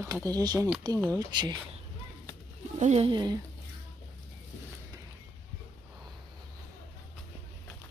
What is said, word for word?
好在这这里订油纸。哎呀呀呀！